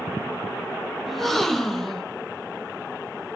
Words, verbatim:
(no speech)